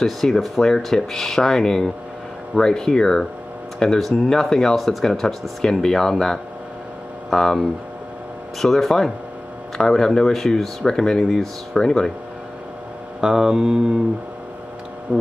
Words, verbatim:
to see the flare tip shining right here, and there's nothing else that's going to touch the skin beyond that. Um, so they're fine. I would have no issues recommending these for anybody. Um,